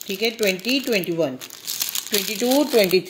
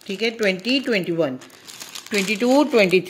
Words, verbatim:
ठीक है, twenty twenty one twenty two twenty